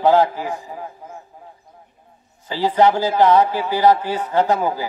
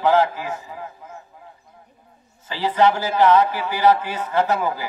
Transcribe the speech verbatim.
बड़ा केस। सैयद साहब ने कहा कि तेरा केस खत्म हो गया।